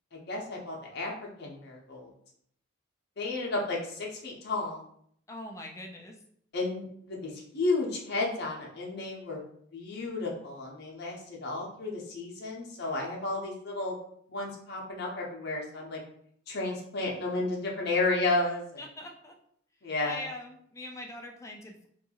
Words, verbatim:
I guess I bought the African marigolds. They ended up like six feet tall Oh my goodness. and with these huge heads on it, and they were beautiful, and they lasted all through the season, so I have all these little ones popping up everywhere, so I'm, like, transplanting them into different areas and I, yeah. um me and my daughter planted